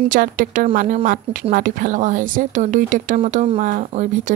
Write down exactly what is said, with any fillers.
চার ট্রাক্টর মানে মাটি ফেলা হয়েছে, তো দুই ট্রাক্টর মতো ওই ভিতরে